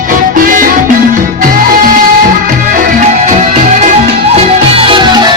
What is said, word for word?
(no speech)